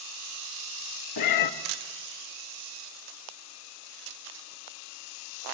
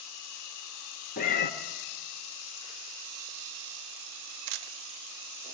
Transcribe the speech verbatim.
(no speech)